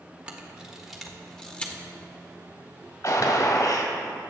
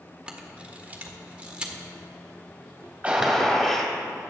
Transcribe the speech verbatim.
(no speech)